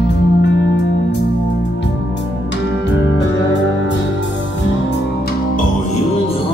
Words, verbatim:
(no speech)